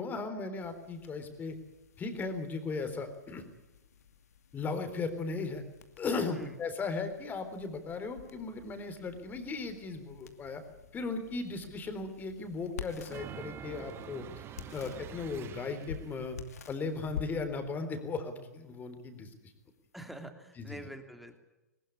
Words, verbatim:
हाँ, मैंने आपकी चॉइस पे, ठीक है, मुझे कोई ऐसा लव अफेयर तो नहीं है। ऐसा है कि आप मुझे बता रहे हो कि मगर मैंने इस लड़की में ये ये चीज़ पाया, फिर उनकी डिस्कशन होती है कि वो क्या डिसाइड करें कि आपको कहते हैं वो गाय के पल्ले बांधे या ना बांधे, वो आपकी वो उनकी डिस्कशन होती है। जी, जी, नहीं, जी। बिल्कुल, बिल्कुल।